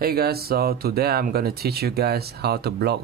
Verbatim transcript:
Hey guys, so today I'm gonna teach you guys how to block